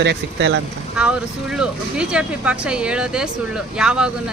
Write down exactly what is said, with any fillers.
ಸಿಗ್ತಾ ಇಲ್ಲ ಅಂತ. ಅವರು ಸುಳ್ಳು. ಬಿಜೆಪಿ ಪಕ್ಷ ಹೇಳೋದೇ ಸುಳ್ಳು ಯಾವಾಗೂ.